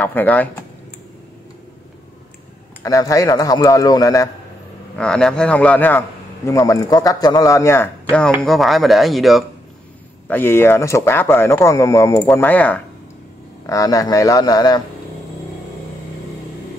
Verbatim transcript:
học này coi. Anh em thấy là nó không lên luôn nè anh em. À, anh em thấy không lên thấy không? Nhưng mà mình có cách cho nó lên nha, chứ không có phải mà để gì được. Tại vì nó sụt áp rồi, nó có một con máy à. À nè, này lên nè anh em.